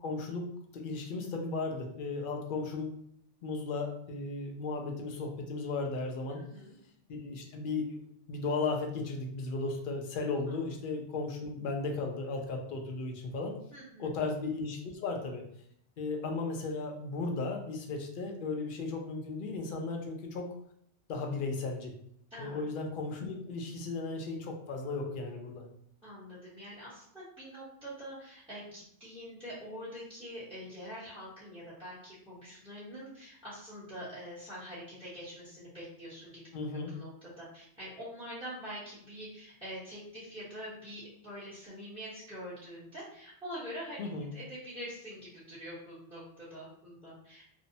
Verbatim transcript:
Komşuluk ilişkimiz tabii vardı. Eee, alt komşumuzla, eee, muhabbetimiz, sohbetimiz vardı her Hı zaman. hı. İii, işte, bir bir doğal afet geçirdik biz Rodos'ta, sel oldu. İşte, komşum bende kaldı alt katta oturduğu için falan. Hı O hı. tarz bir ilişkimiz var tabii. Eee, ama mesela burada, İsveç'te öyle bir şey çok mümkün değil. İnsanlar çünkü çok daha bireyselci. Eee, o Evet. yüzden komşuluk ilişkisi denen şey çok fazla yok yani burada. Anladım. Yani, aslında bir noktada, eee, gittiğinde oradaki, eee, yerel halkın ya da belki komşularının aslında, eee, sen harekete geçmesini bekliyorsun gibi Hı duruyor bu hı. noktada. Yani, onlardan belki bir, eee, teklif ya da bir, böyle, samimiyet gördüğünde ona göre Hı hareket hı. edebilirsin gibi duruyor bu noktada aslında.